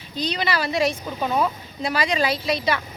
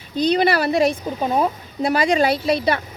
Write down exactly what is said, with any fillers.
ஈவனாக வந்து ரைஸ் கொடுக்கணும். இந்த மாதிரி லைட் லைட்டாக